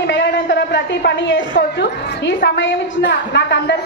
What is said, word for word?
మెరగడంతో ప్రతి పని చేసుకోవచ్చు. ఈ సమయం ఇచ్చిన నాకు అందరికీ